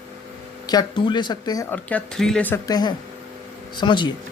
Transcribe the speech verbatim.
क्या टू ले सकते हैं और क्या थ्री ले सकते हैं? समझिए।